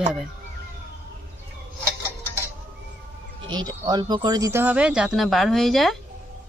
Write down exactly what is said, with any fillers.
হবে এই অল্প করে দিতে হবে যাতে না বার হয়ে যায়।